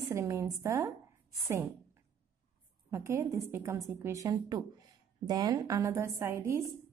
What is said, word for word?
remains the same. Okay, this becomes equation two. Then another side is